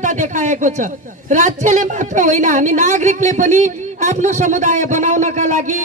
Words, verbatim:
देखाएको छ। राज्यले मात्र होइन हामी नागरिकले पनि आफ्नो समुदाय बनाउनका लागि